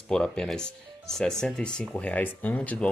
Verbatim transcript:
por apenas sessenta e cinco reais antes do